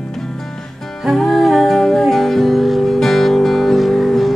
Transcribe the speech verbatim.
Hallelujah.